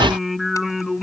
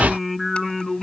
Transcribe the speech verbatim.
(no speech)